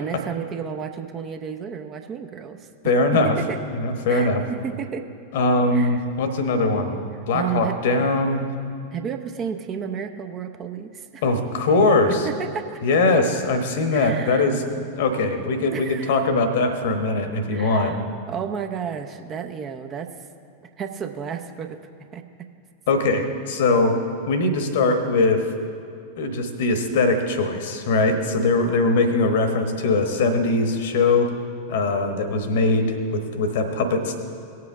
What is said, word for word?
Next time you think about watching twenty-eight Days Later, watch Mean Girls. Fair enough. Fair enough. Um, what's another one? Black um, Hawk have, Down. Have you ever seen Team America World Police? Of course. Yes, I've seen that. That is okay. We could we could talk about that for a minute if you want. Oh my gosh, that yeah, that's that's a blast for the past. Okay, so we need to start with just the aesthetic choice, right? So they were they were making a reference to a seventies show uh, that was made with with that puppets